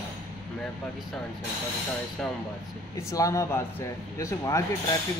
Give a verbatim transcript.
मैं पाकिस्तान से, पाकिस्तान इस्लामाबाद से। इस्लामाबाद से, जैसे वहाँ की ट्रैफिक